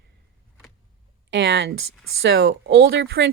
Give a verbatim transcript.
And so older printers